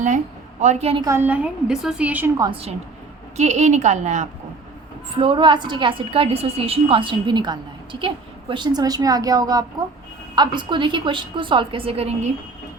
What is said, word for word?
है और क्या निकालना है, डिसोसिएशन कांस्टेंट के ए निकालना है आपको, फ्लोरोएसिटिक एसिड का डिसोसिएशन कांस्टेंट भी निकालना है। ठीक है, क्वेश्चन समझ में आ गया होगा आपको। अब इसको देखिए, क्वेश्चन को सॉल्व कैसे करेंगे।